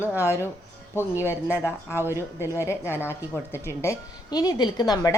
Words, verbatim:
ആ ഒരു പൊങ്ങി വരുന്നതാ ആ ഒരു ഇതിൽ വരെ ഞാൻ ആക്കി കൊടുത്തിട്ടുണ്ട്. ഇനി ഇതിലേക്ക് നമ്മുടെ